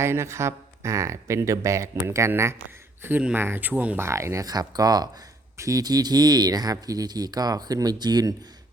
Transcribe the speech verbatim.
นะครับอ่าเป็น The Bag เหมือนกันนะขึ้นมาช่วงบ่ายนะครับก็ พี ที ที นะครับ พี ที ที ก็ขึ้นมายืน